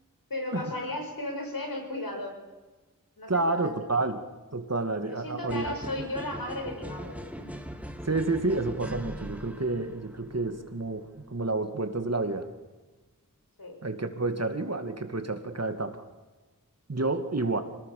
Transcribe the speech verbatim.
pero pasarías, creo que ser el cuidador. No te Claro, importa. total, total, Yo haría- siento que ahora habría. soy yo la madre de mi madre. Sí, sí, sí, eso pasa mucho. Yo creo que, yo creo que es como, como las vueltas de la vida. Sí. Hay que aprovechar igual, hay que aprovechar cada etapa. Yo igual.